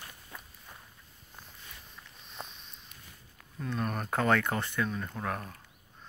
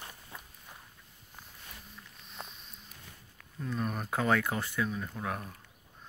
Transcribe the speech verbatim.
うん、可愛い顔してるのね、ほら。